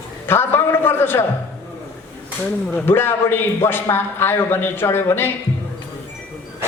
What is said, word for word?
थाहा पाउनु पर्दछ। बुढाबुढी बसमा आयो भने चढ्यो भने